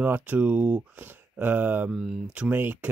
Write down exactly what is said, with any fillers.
not to um, to make